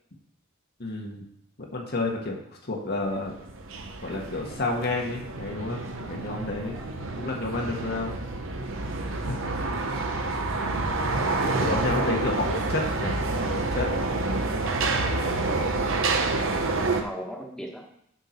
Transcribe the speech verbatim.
Ừm, vẫn còn chơi mà, kiểu, thuộc, ờ, gọi là, kiểu, sao gang ấy, đấy, đúng không? Cái nhóm đấy cũng là nhóm underground. Nhóm đấy mình thấy, kiểu, họ có chất này, chất. Màu nó đặc biệt lắm.